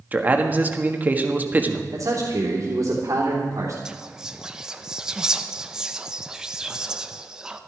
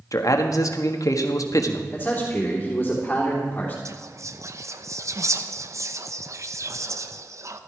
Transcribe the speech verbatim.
Mister Adams's communication was pigeonholed. At such period he was a pattern parson.